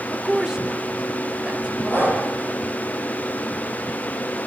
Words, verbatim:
Of course not. That's